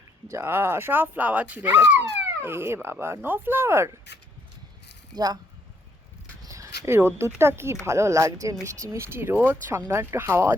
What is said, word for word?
যা সব ফ্লাওয়ার ছিঁড়ে গেছে। এ বাবা, নো ফ্লাওয়ার। যা, এই রোদ্দুরটা কি ভালো লাগছে, মিষ্টি মিষ্টি রোদ, সঙ্গে একটু হাওয়া